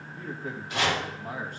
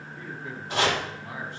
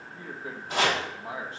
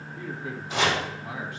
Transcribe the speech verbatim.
Peter couldn't. Myers